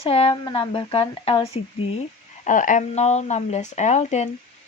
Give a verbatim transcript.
saya menambahkan L C D L M nol satu enam L dan